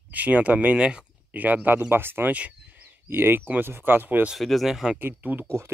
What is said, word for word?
tinha também, né, já dado bastante. E aí começou a ficar as folhas feias, né, arranquei tudo, cortei